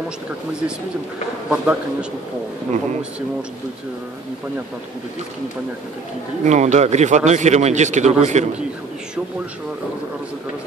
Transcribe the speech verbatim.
Потому что, как мы здесь видим, бардак, конечно, полный. На помосте может быть непонятно откуда диски, непонятно какие грифы. Ну да, гриф одной фирмы, диски другой фирмы. Их еще больше раз, раз, раз,